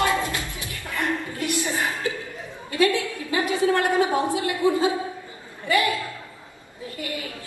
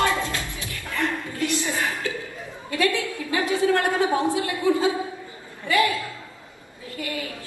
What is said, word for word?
ఇదేంటి కిడ్నాప్ చేసిన వాళ్ళకన్నా బౌన్సర్లు ఎక్కువ ఉన్నారు. రే